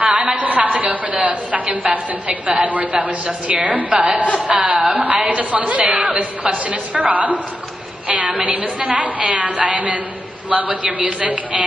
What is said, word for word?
Uh, I might just have to go for the second best and pick the Edward that was just here, but um, I just want to say this question is for Rob, and my name is Nanette, and I am in love with your music. And